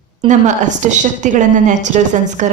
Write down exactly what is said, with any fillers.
ನಮ್ಮ ಅಷ್ಟಶಕ್ತಿಗಳನ್ನು ನ್ಯಾಚುರಲ್ ಸಂಸ್ಕಾರ